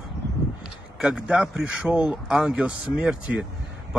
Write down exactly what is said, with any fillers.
Когда пришел ангел смерти